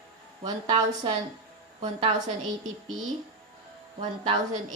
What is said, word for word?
one thousand eighty p, one thousand